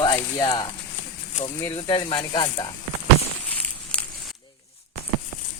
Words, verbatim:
అయ్యా కొమ్మిరుగుతుంది మణికాంత